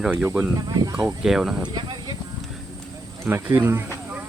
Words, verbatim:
เราอยู่บนเขาแก้วนะครับมาขึ้น